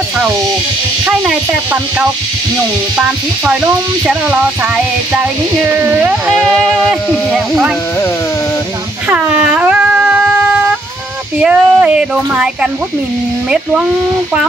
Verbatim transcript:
เท่าใครในแต่ปันเก่าหยุ่งปานที่คอยล้มจะรอใส่ใจยิ่งเยอะแหงก้อยหาเปียโดมายกันพุทธมินเม็ดล้วงความ